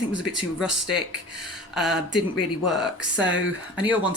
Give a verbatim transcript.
think it was a bit too rustic, uh, didn't really work. So I knew I wanted